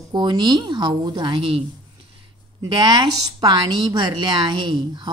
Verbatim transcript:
कोणी हौद आहे. डॅश पाणी भरले आहे.